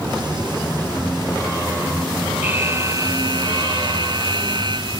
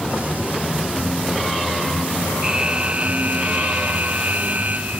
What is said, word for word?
(no speech)